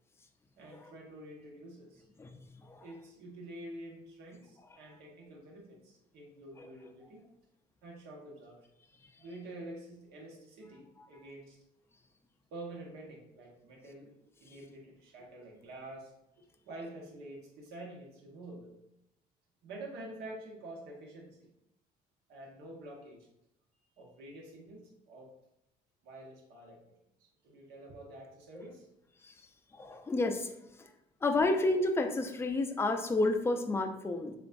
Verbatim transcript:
and try to oriented users. Its utilitarian strengths and technical benefits include durability and shock absorption, greater elastic- elasticity against permanent bending, like metal, inability to shatter like glass, while facilitates designing its removable. Better manufacturing cost efficiency and no blockage of radio signals or wireless power equipment. Could you tell about the accessories? Yes, a wide range of accessories are sold for smartphones.